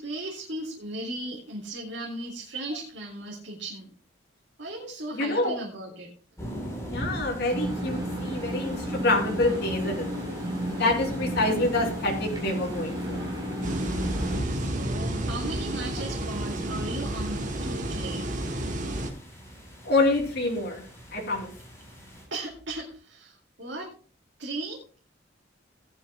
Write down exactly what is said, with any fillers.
Place feels very Instagram meets French grandma's kitchen. Why are you so You hyping know, about it? yeah, very cutesy, very Instagrammable place it is. That is precisely the aesthetic they were going for. So, how many matches pods are you on to play? Only three more, I promise. What? Three?